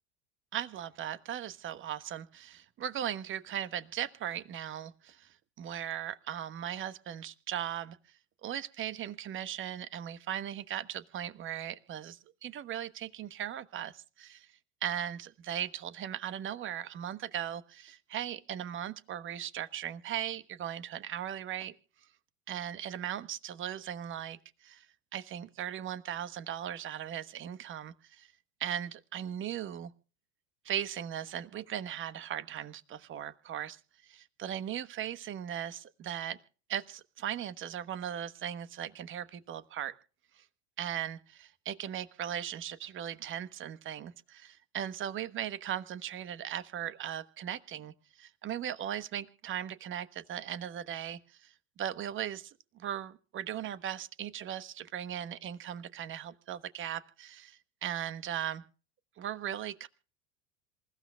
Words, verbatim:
I love that. That is so awesome. We're going through kind of a dip right now where um, my husband's job always paid him commission, and we finally had got to a point where it was, you know, really taking care of us. And they told him out of nowhere a month ago, hey, in a month, we're restructuring pay. You're going to an hourly rate. And it amounts to losing like, I think, thirty-one thousand dollars out of his income. And I knew facing this, and we'd been had hard times before, of course, but I knew facing this that it's finances are one of those things that can tear people apart, and it can make relationships really tense and things. And so we've made a concentrated effort of connecting. I mean, we always make time to connect at the end of the day, but we always we're we're doing our best, each of us, to bring in income to kind of help fill the gap. And um, we're really